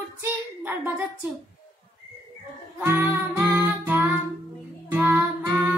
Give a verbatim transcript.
করছি আর বাজাচ্ছি।